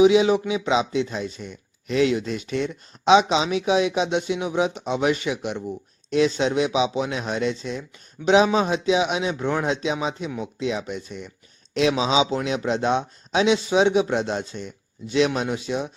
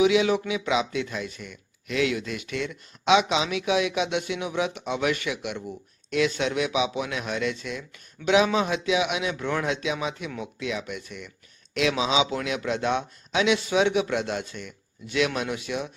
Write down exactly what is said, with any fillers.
સૂર્યલોકની પ્રાપ્તિ થાય છે. હે યુધિષ્ઠિર, આ કામિકા એકાદશીનું વ્રત અવશ્ય કરવું. એ સર્વે પાપોને હરે છે, બ્રહ્મ હત્યા અને ભ્રૂણ હત્યામાંથી મુક્તિ આપે છે. એ મહાપુણ્યપ્રદા અને સ્વર્ગપ્રદા છે. જે મનુષ્ય